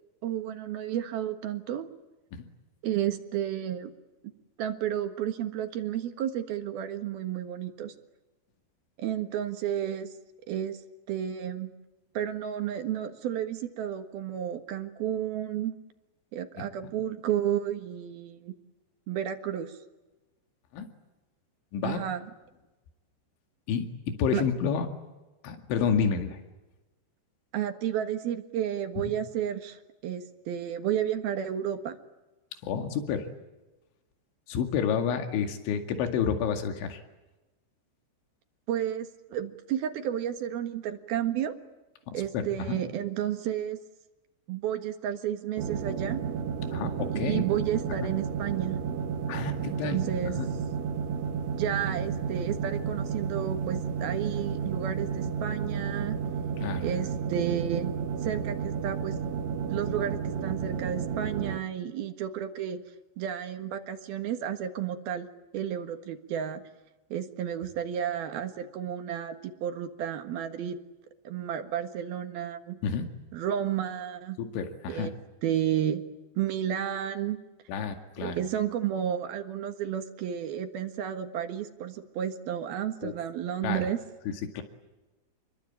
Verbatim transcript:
O bueno, no he viajado tanto, este, tan, pero por ejemplo aquí en México sé que hay lugares muy, muy bonitos. Entonces, este, pero no, no, he- no, solo he visitado como Cancún, eh, Ac- Acapulco y Veracruz. Ajá. Va. Ajá. Y, y por Ma- ejemplo, ah, perdón, dime, dime. Ah, te iba a decir que voy a hacer, este, voy a viajar a Europa. Oh, súper, súper, va, va. Este, ¿qué parte de Europa vas a viajar? Pues eh, fíjate que voy a hacer un intercambio, Oh, súper, ajá, este, entonces voy a estar seis meses allá ajá, ok. y voy a estar en España. Ah, ¿qué tal? Ajá, Entonces ya este, estaré conociendo pues ahí lugares de España, claro, este, cerca que está pues los lugares que están cerca de España y, y yo creo que ya en vacaciones hacer como tal el Eurotrip, ya este, me gustaría hacer como una tipo ruta Madrid, Mar- Barcelona, ujú, Roma, súper, ajá, este, Milán. claro, Eh, claro. Son como algunos de los que he pensado, París, por supuesto, Uf, Ámsterdam, claro, Londres. sí, sí, claro.